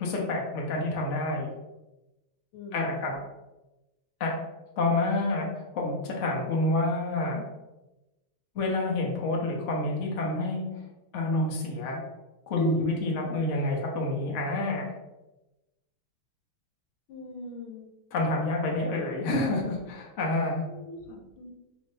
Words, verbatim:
รู้สึกแปลกเหมือนกันที่ทำได้ อา อืม ครับ อะ ต่อมาผมจะถามคุณว่า เวลาเห็นโพสต์หรือคอมเมนต์ที่ทำให้อารมณ์เสีย คุอณืม มีวิธีรับมือยังไงครับตรงนี้? อา อืม คำถามยากไปไหมเอ่ย? อา ไม่ค่ะ อืม